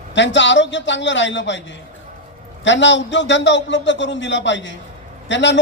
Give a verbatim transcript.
त्यांचं आरोग्य चांगलं राहिलं पाहिजे, त्यांना उद्योगधंदा उपलब्ध करून दिला पाहिजे, त्यांना